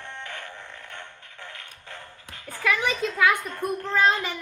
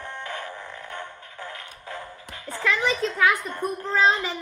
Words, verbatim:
It's kind of like you pass the poop around and